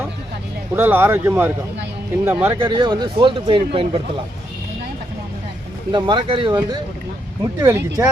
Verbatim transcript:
உடல் ஆரோக்கியமாக இருக்கும். இந்த மரக்கறியை வந்து சோல்ட்டு பெயினுக்கு பயன்படுத்தலாம். இந்த மரக்கறியை வந்து முட்டி வலிக்கு